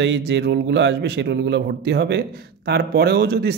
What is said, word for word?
এই যে রোলগুলো আসবে সেই রোলগুলো ভর্তি হবে। তারপরেও যদি